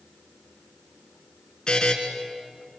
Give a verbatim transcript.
(no speech)